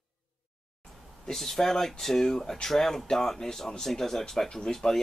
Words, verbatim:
This is Fairlight two, A Trail of Darkness on the Sinclair Z X Spectrum, released by the